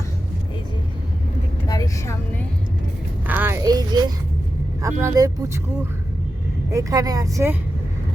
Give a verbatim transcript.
এই যে গাড়ির সামনে, আর এই যে আপনাদের পুচকু এখানে আছে।